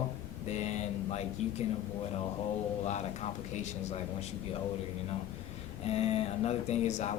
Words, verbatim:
then like you can avoid a whole lot of complications like once you get older, you know. And another thing is I